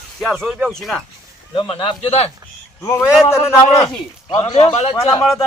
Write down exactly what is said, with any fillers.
ચારસો રૂપિયા ઉછી ના મને આપજો તાર તને ના મળે છે